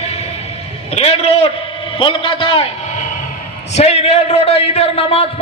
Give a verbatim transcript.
red road কলকাতায়, সেই red রোডে ঈদের নামাজ